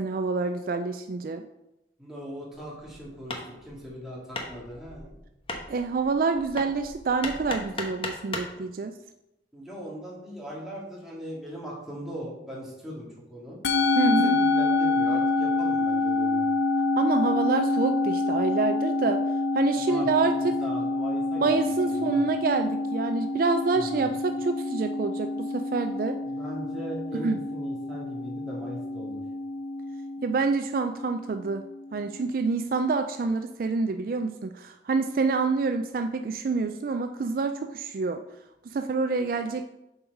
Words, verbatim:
Hani havalar güzelleşince. No, o ta kışın konuştuk. Kimse bir daha takmadı. He. E havalar güzelleşti. Daha ne kadar güzel olmasını bekleyeceğiz? Ya ondan değil. Aylardır hani benim aklımda o. Ben istiyordum çok onu. Hı. Kimse dillendirmiyor. Artık yapalım bence de onu. Ama havalar soğuktu işte aylardır da. Hani şimdi artık Mayıs'ın sonuna geldik. Yani biraz daha şey yapsak çok sıcak olacak bu sefer de. Bence en iyisi Nisan gibiydi de Mayıs'ta olur. Ya bence şu an tam tadı. Hani çünkü Nisan'da akşamları serindi biliyor musun? Hani seni anlıyorum, sen pek üşümüyorsun ama kızlar çok üşüyor. Bu sefer oraya gelecek